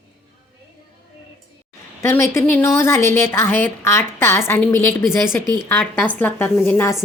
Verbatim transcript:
तर मैत्रिणींनो झालेले आहेत आठ तास आणि मिलेट भिजायसाठी आठ तास लागतात म्हणजे नाचणी